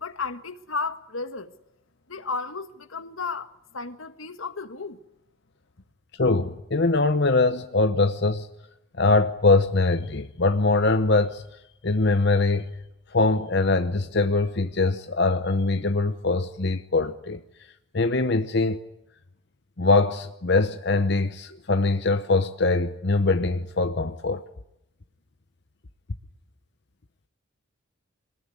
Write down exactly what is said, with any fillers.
But antiques have presence. They almost become the centerpiece of the room. True, even old mirrors or dresses add personality, but modern buds with memory, foam, and adjustable features are unbeatable for sleep quality. Maybe mixing works best antiques furniture for style, new bedding for comfort.